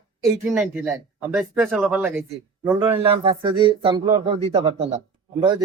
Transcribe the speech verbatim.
Eighteen ninety nine আমরা special offer লাগাইছি। London নিলাম পাঁচশো দিয়ে সানফ্লাওয়ার দিতে পারতাম না আমরা।